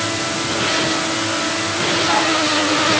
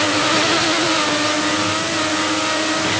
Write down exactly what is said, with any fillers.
(no speech)